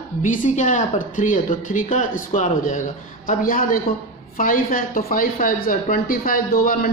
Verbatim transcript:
B C क्या है यहाँ पर थ्री है तो थ्री का स्क्वायर हो जाएगा। अब यहाँ देखो फाइव है तो फाइव फाइव ज़ा ट्वेंटी फाइव, दो बार